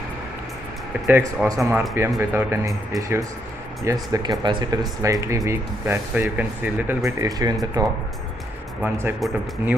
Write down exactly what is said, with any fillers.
It takes awesome R P M without any issues. Yes, the capacitor is slightly weak, that's why you can see a little bit issue in the top. Once I put a new